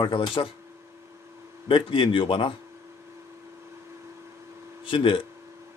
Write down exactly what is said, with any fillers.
arkadaşlar. Bekleyin diyor bana. Şimdi